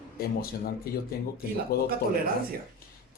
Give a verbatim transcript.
emocional que yo tengo que sí, no puedo tolerar. Tolerancia.